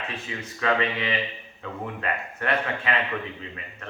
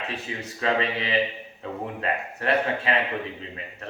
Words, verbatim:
tissue, scrubbing it, a wound bag. So that's mechanical debridement.